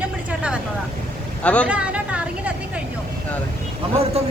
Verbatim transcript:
പിടിച്ചോണ്ടാ വന്നതാ. അപ്പം